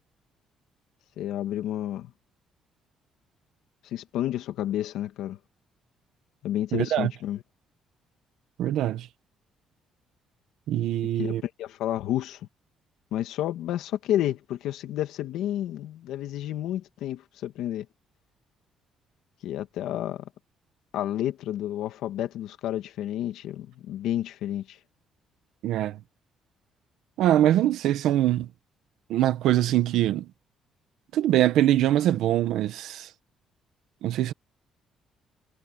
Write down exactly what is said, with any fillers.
Você abre uma. Você expande a sua cabeça, né, cara? É bem interessante Verdade, mesmo. verdade. Eu queria E aprender a falar russo, mas só, mas só querer, porque eu sei que deve ser bem. Deve exigir muito tempo pra você aprender. Que até a, a letra do alfabeto dos caras é diferente, é bem diferente. é. Ah, mas eu não sei se é um, uma coisa assim que. Tudo bem, aprender idiomas é bom, mas não sei se